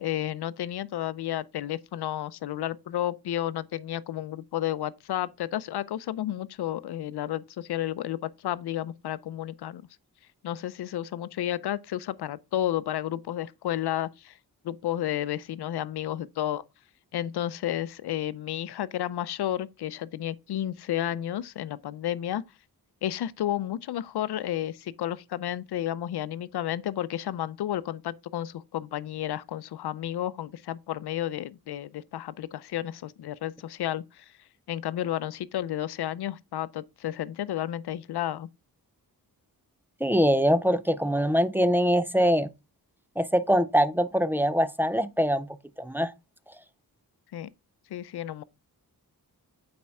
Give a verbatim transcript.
eh, no tenía todavía teléfono celular propio, no tenía como un grupo de WhatsApp, que acá, acá usamos mucho eh, la red social, el, el WhatsApp, digamos, para comunicarnos. No sé si se usa mucho y acá se usa para todo, para grupos de escuela, grupos de vecinos, de amigos, de todo. Entonces, eh, mi hija que era mayor, que ella tenía quince años en la pandemia, ella estuvo mucho mejor eh, psicológicamente, digamos, y anímicamente porque ella mantuvo el contacto con sus compañeras, con sus amigos, aunque sea por medio de, de, de estas aplicaciones so- de red social. En cambio, el varoncito, el de doce años, estaba to- se sentía totalmente aislado. Sí, ellos porque como no mantienen ese, ese contacto por vía WhatsApp, les pega un poquito más. Sí, sí, sí, en un